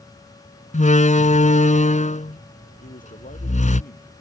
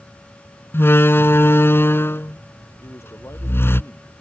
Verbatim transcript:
He was delighted to see me.